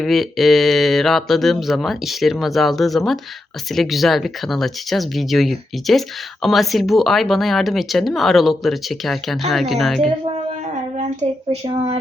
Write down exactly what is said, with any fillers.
Eee, rahatladığım zaman, işlerim azaldığı zaman Asil'e güzel bir kanal açacağız, video yükleyeceğiz. Ama Asil bu ay bana yardım edeceksin değil mi aralogları çekerken her gün her gün? Telefonu ver, ben tek başıma